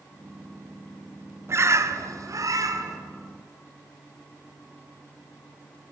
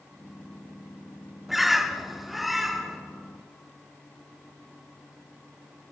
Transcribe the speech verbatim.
(no speech)